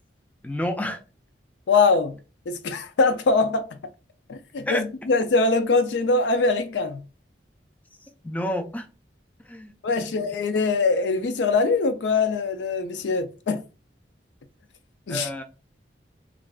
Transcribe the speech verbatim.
Non. Waouh! Est-ce que... Attends. Est-ce que c'est sur le continent américain? Non. Wesh, elle, est- elle vit sur la Lune ou quoi, le, le monsieur? Euh,